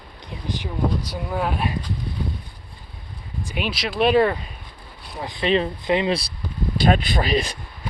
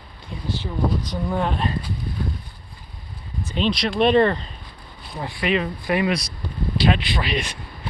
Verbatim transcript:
Not sure what's in that. It's ancient litter. My fav famous catchphrase.